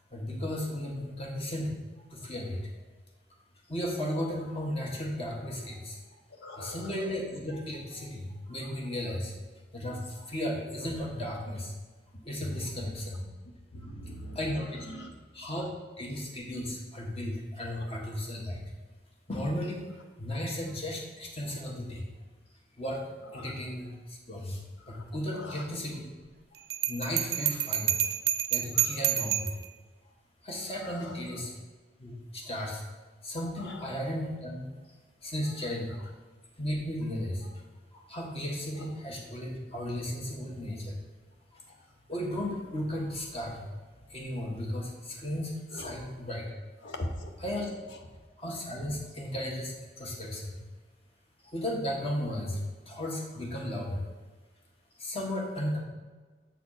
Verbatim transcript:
but because we have been conditioned to fear it. We have forgotten how natural darkness is. A single day without electricity made me realize that our fear isn't of darkness, it's of disconnection. I noticed how daily schedules are built around artificial light. Normally, nights are just extension of the day, work, entertainment, scrolling. But without electricity, night felt final, like a clear boundary. I sat on the terrace, stars, something I hadn't done since childhood. It made me realize how electricity has stolen our relationship with nature. We don't look at the sky anymore because screens shine bright. I ask how silence encourages introspection. Without background noise, thoughts become louder. Some are